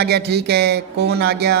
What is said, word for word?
आ गया, ठीक है, कौन आ गया?